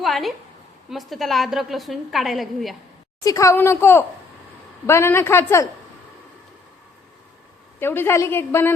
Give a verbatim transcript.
आणि मस्त त्याला अद्रक लसूण काढायला घेऊया. खाऊ नको, बनाना खा. चल, तेवढी झाली की एक बनाना